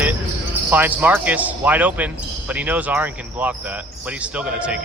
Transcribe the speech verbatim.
It finds Marcus wide open, but he knows Aaron can block that, but he's still going to take it.